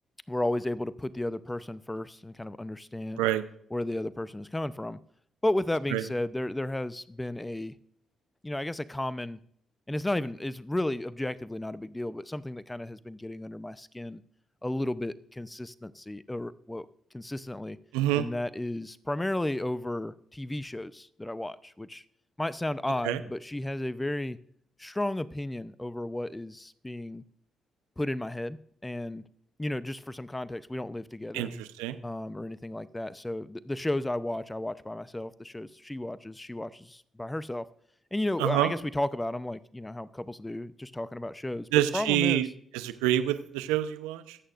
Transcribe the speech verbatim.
we're always able to put the other person first and kind of understand Right. where the other person is coming from. But with that being Right. said, there there has been a, you know, I guess a common, and it's not even, it's really objectively not a big deal, but something that kind of has been getting under my skin a little bit consistency or well consistently, and Mhm. that is primarily over T V shows that I watch, which might sound odd, Okay. but she has a very strong opinion over what is being put in my head. And, you know, just for some context, we don't live together Interesting. um, or anything like that. So the, the shows I watch, I watch by myself. The shows she watches, she watches by herself. And, you know, I guess Uh-huh. we talk about them like, you know, how couples do, just talking about shows. But the Does problem is, she disagree with the shows you watch?